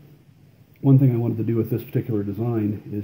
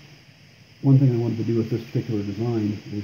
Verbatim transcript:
One thing I wanted to do with this particular design is